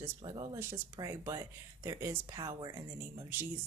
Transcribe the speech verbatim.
just like, oh, let's just pray. But there is power in the name of Jesus.